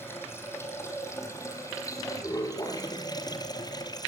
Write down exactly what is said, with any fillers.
(no speech)